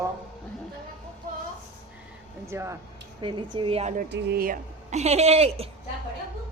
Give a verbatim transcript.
જો પેલી ચીવી આડો ટીવી